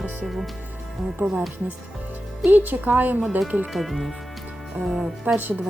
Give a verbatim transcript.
красиву поверхність. І чекаємо декілька днів. Перші два